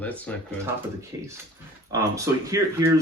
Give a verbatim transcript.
That's not good. Top of the case. Um, so here, here's